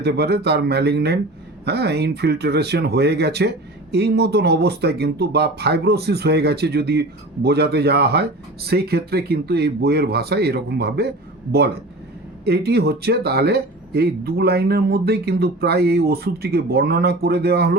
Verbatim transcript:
হতে পারে তার ম্যালিগন্যান্ট হ্যাঁ ইনফিল্ট্রেশন হয়ে গেছে এই মতন অবস্থায় কিন্তু, বা ফাইব্রোসিস হয়ে গেছে যদি বোঝাতে যাওয়া হয়, সেই ক্ষেত্রে কিন্তু এই বইয়ের ভাষায় এরকমভাবে বলে। এইটি হচ্ছে তাহলে এই দু লাইনের মধ্যেই কিন্তু প্রায় এই ওষুধটিকে বর্ণনা করে দেওয়া হলো।